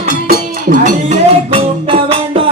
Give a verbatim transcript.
அடியே கூட்ட வேண்டாம்